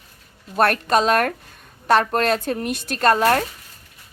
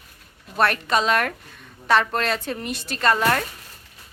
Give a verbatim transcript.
white colour, তারপরে আছে মিষ্টি কালার,